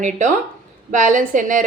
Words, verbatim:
பண்ணிட்டோம். பேலன்ஸ் என்ன